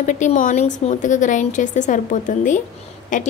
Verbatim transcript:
పెట్టి మార్నింగ్ స్మూత్గా గ్రైండ్ చేస్తే సరిపోతుంది.